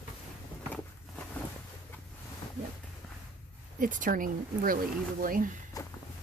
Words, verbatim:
Yep. It's turning really easily.